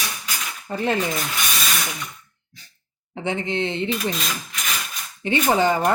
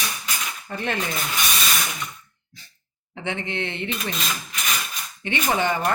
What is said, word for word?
పర్లేదులే దానికి ఇరిగిపోయింది ఇరిగిపోలే